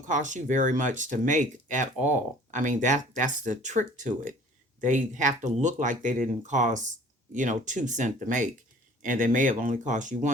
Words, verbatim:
cost you very much to make at all. I mean, that that's the trick to it. They have to look like they didn't cost, you know, two cents to make, and they may have only cost you one.